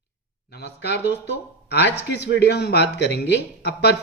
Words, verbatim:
नमस्कार दोस्तों, आज की इस वीडियो में हम बात करेंगे अपर